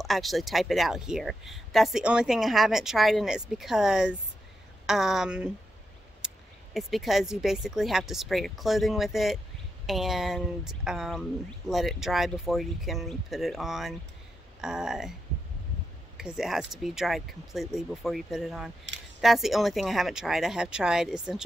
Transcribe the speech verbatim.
actually type it out here. That's the only thing I haven't tried, and it's because um, it's because you basically have to spray your clothing with it and um, let it dry before you can put it on, because uh, it has to be dried completely before you put it on. That's the only thing I haven't tried. I have tried essential